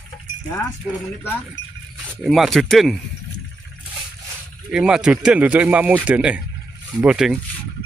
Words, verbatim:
Ya, sepuluh menit lah. Imajudin. Imajudin itu Imamuddin eh, Mboding.